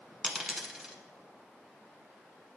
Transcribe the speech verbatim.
(no speech)